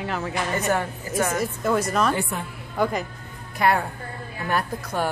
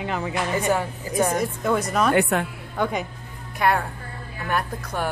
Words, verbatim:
Hang on, we gotta it's hit. On. It's, it's on. It's, oh, is it on? It's on. Okay. Kara, I'm at the club.